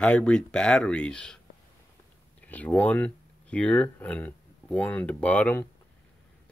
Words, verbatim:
hybrid batteries. There's one here and one on the bottom.